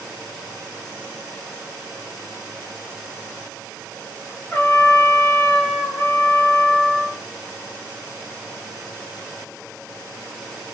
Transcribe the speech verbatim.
(no speech)